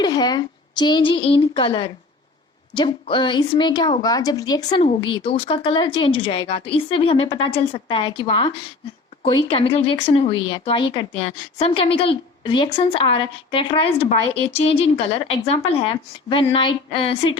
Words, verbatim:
है change in colour. जब इसमें क्या होगा, जब रिएक्शन होगी तो उसका कलर चेंज हो जाएगा, तो इससे भी हमें पता चल सकता है कि वहाँ कोई केमिकल रिएक्शन हुई है। तो आइए करते हैं। Some chemical reactions are characterised bye A change in colour. Example है व्हेन नाइट